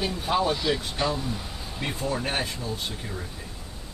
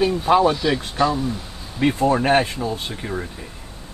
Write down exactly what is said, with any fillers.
Politics come before national security.